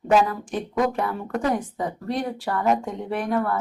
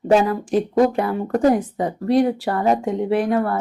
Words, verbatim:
ధనం ఎక్కువ ప్రాముఖ్యతనిస్తారు. వీరు చాలా తెలివైన వారు.